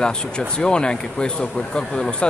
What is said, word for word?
L'associazione, anche questo, quel corpo dello Stato